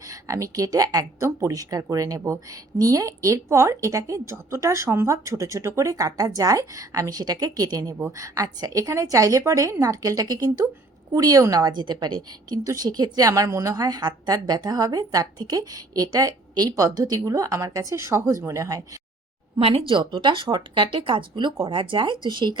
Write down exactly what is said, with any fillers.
আমি কেটে একদম পরিষ্কার করে নেব। নিয়ে এরপর এটাকে যতটা সম্ভব ছোট ছোট করে কাটা যায় আমি সেটাকে কেটে নেব। আচ্ছা, এখানে চাইলে পরে নারকেলটাকে কিন্তু কুড়িয়েও নেওয়া যেতে পারে, কিন্তু সেক্ষেত্রে আমার মনে হয় হাত টাত ব্যথা হবে, তার থেকে এটা এই পদ্ধতিগুলো আমার কাছে সহজ মনে হয়। মানে যতটা শর্টকাটে কাজগুলো করা যায় তো সেই